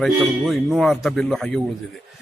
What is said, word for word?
ರೈತರಿಗೂ ಇನ್ನೂ ಅರ್ಧ ಬಿಲ್ಲು ಹಾಗೆ ಉಳಿದಿದೆ.